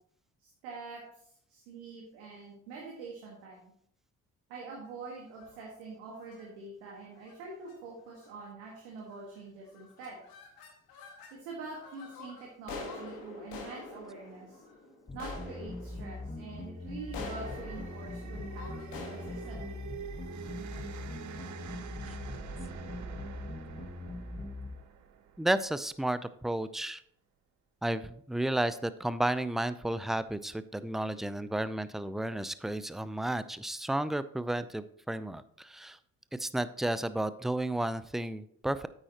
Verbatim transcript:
steps, sleep, and meditation time. I avoid obsessing over the data and I try to focus on actionable changes instead. It's about using technology to enhance awareness, not create stress, and it really does reinforce good habits consistently. That's a smart approach. I've realized that combining mindful habits with technology and environmental awareness creates a much stronger preventive framework. It's not just about doing one thing perfect,